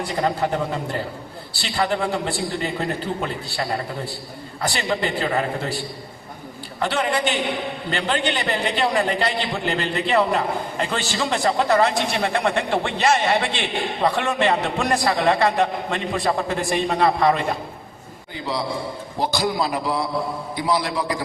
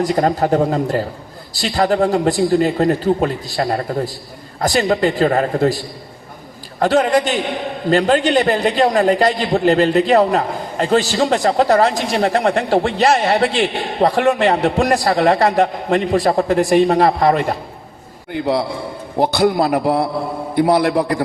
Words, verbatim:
Kanam Tadabangam Drell. She Tadabangam Basing to make when a true politician Arakadosh. I send the Patriot Arakadosh. Adoragati, member level the Giona, like I give level the Giona. I go Shigumba Sapota ranching Matang to Wia, Habagi, Wakalome, and the Puna Sagalakanda, Manipur Sapota, the Saimanga Parida. Wakal Manaba, Imaleba.